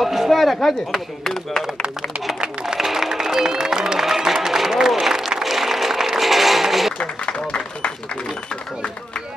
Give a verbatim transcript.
Alkışlayarak hadi. Hadi bakalım gelin beraber. Bravo. Sağ olun. Çok teşekkür ederim.